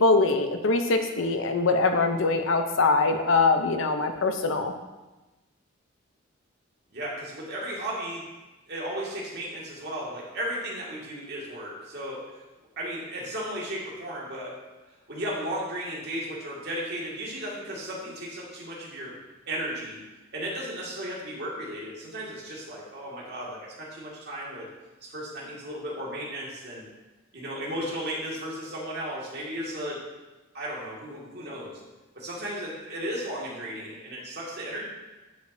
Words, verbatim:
fully three sixty and whatever I'm doing outside of, you know, my personal. Yeah, because with every hobby, it always takes maintenance as well. Like everything that we do is work. So, I mean, in some way, shape, or form. But when you have long draining days which are dedicated, usually that's because something takes up too much of your energy. And it doesn't necessarily have to be work related. Sometimes it's just like, oh my God, like I spent too much time with this person that needs a little bit more maintenance and, you know, emotional maintenance versus someone else. Maybe it's a, I don't know, who, who knows? But sometimes it, it is long and draining and it sucks the energy.